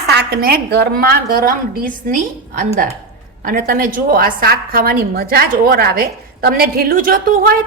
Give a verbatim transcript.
શાકને ગરમા ગરમ ડીશની અંદર અને તમે જુઓ આ શાક ખાવાની મજા જ ઓર આવે. તમને ઢીલું જોતું હોય